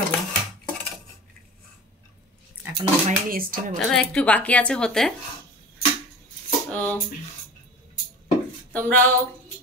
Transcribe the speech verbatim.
এখনো হয়নি, স্টিমে বসাবো। একটু বাকি আছে হতে, তো তোমরাও